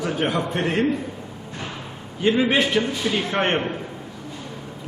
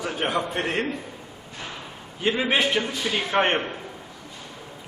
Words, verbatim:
Cevap vereyim. yirmi beş yıllık bir hikaye bu.